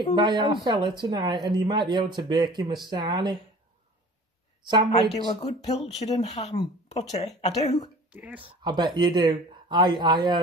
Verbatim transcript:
by our fella tonight, and you might be able to bake him a sarnie sandwich. I do a good pilchard and ham, Putty. I do. Yes. I bet you do. I, I, uh...